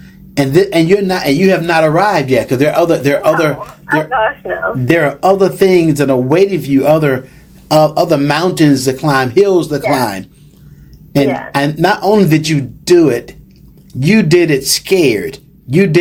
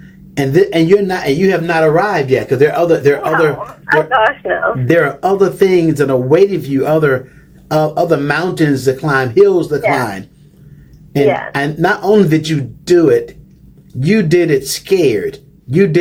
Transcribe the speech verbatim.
And th- and you're not, and you have not arrived yet, because there are other, there are no, other, there, oh gosh, no. there are other things that are waiting for you, other, uh, other mountains to climb, hills to yes. climb, and yes. and not only did you do it, you did it scared. You did.